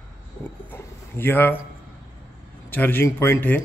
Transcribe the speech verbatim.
यह charging point है।